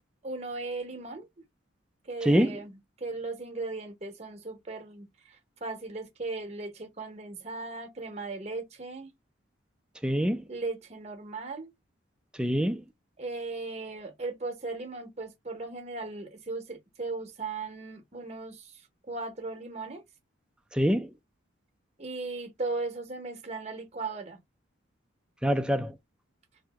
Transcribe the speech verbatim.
Uno de limón, ¿Sí? que, que los ingredientes son súper fáciles, que es leche condensada, crema de leche, Sí, leche normal. sí, Eh, el postre de limón, pues por lo general se, use- se usan unos cuatro limones sí, y todo eso se mezcla en la licuadora. claro, claro.